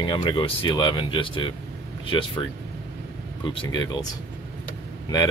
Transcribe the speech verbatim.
I'm gonna go C eleven just to just for poops and giggles. And that